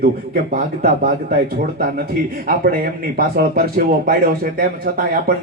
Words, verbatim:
કે ભાગતા ભાગતા છોડતા નથી. આપણે એમની પાછળ પરસેવો પાડ્યો છે, તેમ છતાં આપણને